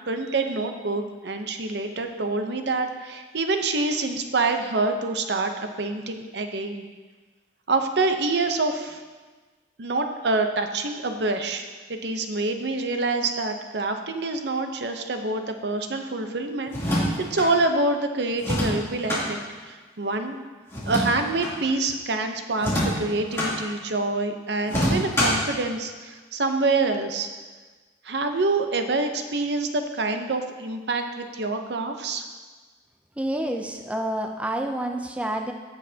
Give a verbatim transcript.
printed notebook, and she later told me that even she's inspired her to start a painting again. After years of not uh, touching a brush, it is made me realize that crafting is not just about the personal fulfillment, it's all about the creating a ripple effect. One a handmade piece can spark the creativity, joy, and even a confidence somewhere else. Have you ever experienced that kind of impact with your crafts? Yes, uh, I once shared